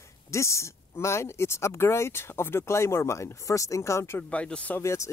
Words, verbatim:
This mine, it's upgrade of the Claymore mine, first encountered by the Soviets